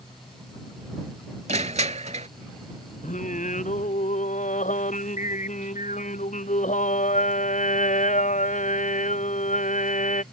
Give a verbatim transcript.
(no speech)